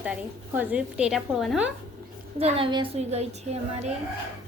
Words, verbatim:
તારી હજી ટેટા ફોડવાના. હા જણાવ્યા સુઈ ગઈ છે અમારે.